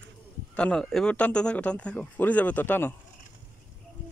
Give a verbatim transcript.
টানো, এবার টানতে থাকো টানতে থাকো, পড়ে যাবে তো, টানো।